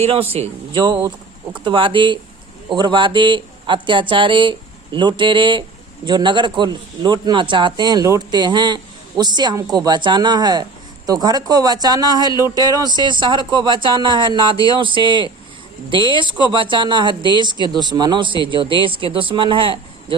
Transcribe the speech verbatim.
मंदिरों से जो उग्रवादी उग्रवादी अत्याचारी लुटेरे जो नगर को लूटना चाहते हैं, लूटते हैं, उससे हमको बचाना है। तो घर को बचाना है लुटेरों से, शहर को बचाना है नादियों से, देश को बचाना है देश के दुश्मनों से। जो देश के दुश्मन है,